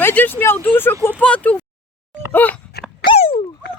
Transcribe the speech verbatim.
Będziesz miał dużo kłopotów. O!